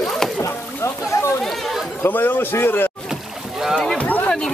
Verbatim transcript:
Kom maar jongens hier. Ja.